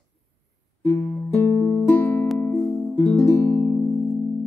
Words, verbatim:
(no speech)